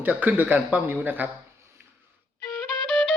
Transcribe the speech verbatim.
จะขึ้นโดยการป้องนิ้วนะครับ